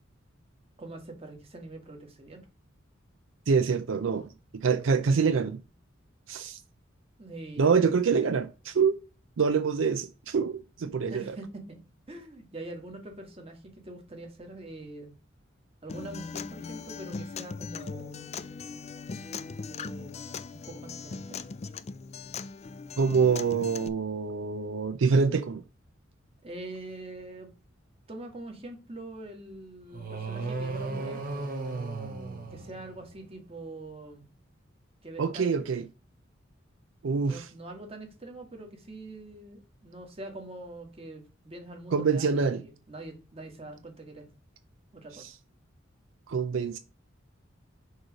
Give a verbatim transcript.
¿Cómo hace para que ese anime progrese bien? Sí, es cierto, no. Ca- ca- casi le ganan. No, Y... yo creo que le ganan. No hablemos de eso. Se pone a llorar. ¿Y hay algún otro personaje que te gustaría hacer? Eh, ¿alguna mujer, por ejemplo, pero que sea como un poco más tónica? Como diferente como. Eh, toma como ejemplo el personaje que llama la mujer, que sea algo así tipo que Ok, ok. destaque. No, Uf. no algo tan extremo, pero que sí no sea como que vienes al mundo real Convencional. y nadie, nadie se da cuenta que eres otra cosa. Convencional.